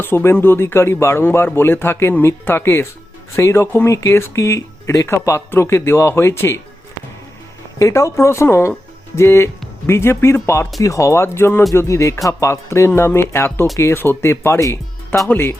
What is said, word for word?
শুভেন্দু অধিকারী বারংবার বলে থাকেন মিথ্যা কেস, সেই রকমই কেস কি রেখা পাত্রকে দেওয়া হয়েছে? এটাও প্রশ্ন যে বিজেপির প্রার্থী হওয়ার জন্য যদি রেখা পাত্রের নামে এত কেস হতে পারে, তাহলে